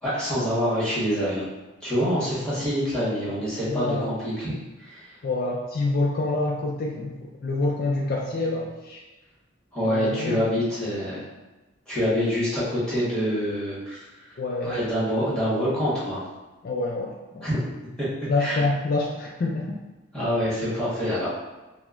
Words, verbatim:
Ouais, sans avoir à utiliser rien. Tu vois, on se facilite la vie, on n'essaie pas de Voilà. compliquer. Voilà, petit volcan là à côté, le volcan du quartier là. Ouais, tu Euh, habites, euh, tu habites juste à côté de, ouais, ouais, d'un vo- d'un volcan, toi. ouais, ouais. La chance, la chance. Ah ouais, c'est parfait alors.